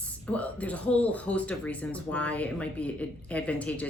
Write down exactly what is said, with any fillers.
Well, there's a whole host of reasons why it might be advantageous